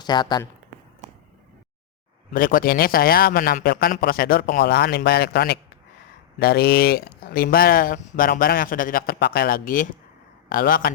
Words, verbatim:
kesehatan. Berikut ini saya menampilkan prosedur pengolahan limbah elektronik. Dari limbah barang-barang yang sudah tidak terpakai lagi, lalu akan